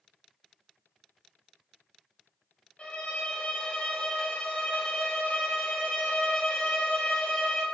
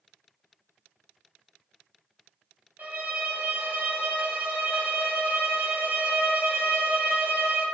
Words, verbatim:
(no speech)